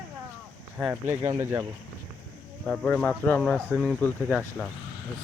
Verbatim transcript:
হ্যাঁ প্লে গ্রাউন্ডে যাবো। তারপরে মাত্র আমরা সুইমিং পুল থেকে আসলাম।